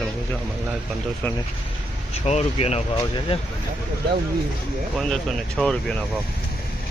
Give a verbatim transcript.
જો લાલ પંદરસો ને છ રૂપિયાનો ભાવ છે પંદરસો ને છ રૂપિયાનો ભાવ।